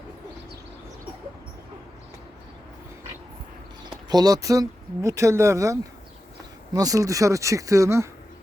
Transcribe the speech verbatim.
Polat'ın bu tellerden nasıl dışarı çıktığını